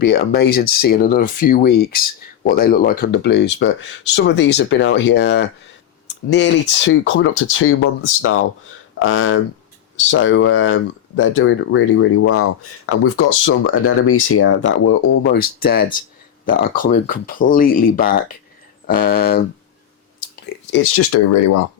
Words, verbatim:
be amazing to see in another few weeks what they look like under blues. But some of these have been out here nearly two, coming up to two months now. Um, so um, they're doing really, really well. And we've got some anemones here that were almost dead that are coming completely back. Um, it's just doing really well.